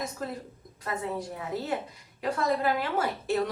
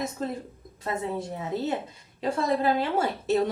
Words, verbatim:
escolhi fazer engenharia, eu falei pra minha mãe, eu